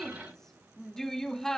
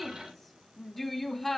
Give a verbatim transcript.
Do you have